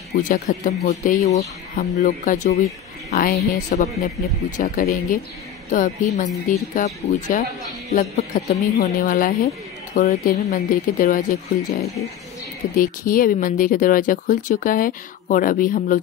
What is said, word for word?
पूजा ख़त्म होते ही वो हम लोग का जो भी आए हैं सब अपने अपने पूजा करेंगे। तो अभी मंदिर का पूजा लगभग ख़त्म ही होने वाला है, थोड़ी देर में मंदिर के दरवाजे खुल जाएंगे। तो देखिए अभी मंदिर का दरवाज़ा खुल चुका है और अभी हम लोग